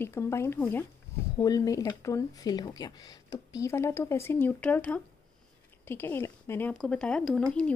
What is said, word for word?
डिकम्बाइन हो गया, होल में इलेक्ट्रॉन फिल हो गया। तो पी वाला तो वैसे न्यूट्रल था, ठीक है, मैंने आपको बताया दोनों ही